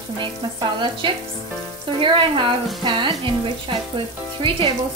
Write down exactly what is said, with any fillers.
to make masala chips. So here I have a pan in which I put three tablespoons